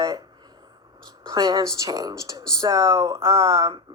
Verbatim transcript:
plans changed. So, um,